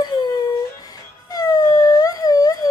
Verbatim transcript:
(no speech)